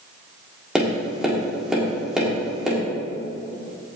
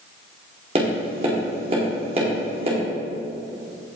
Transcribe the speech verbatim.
(no speech)